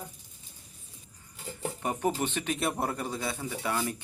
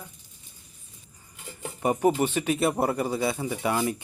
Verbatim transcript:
பப்பு புசிட்டிக்காக பிறக்கிறதுக்காக இந்த டானிக்